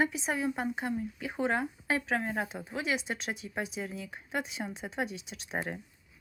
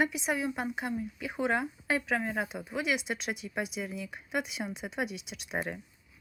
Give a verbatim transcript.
Napisał ją pan Kamil Piechura, a jej premiera to dwudziestego trzeciego października dwa tysiące dwudziestego czwartego.